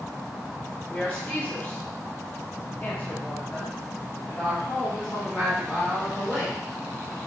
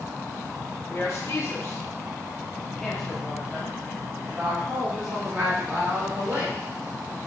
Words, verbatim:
We are Caesars, answered one of them, and our home is on the magic isle of the lake.